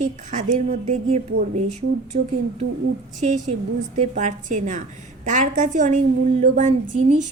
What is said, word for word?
ঠিক খাদের মধ্যে গিয়ে পড়বে। সূর্য কিন্তু উঠছে, সে বুঝতে পারছে না। তার কাছে অনেক মূল্যবান জিনিস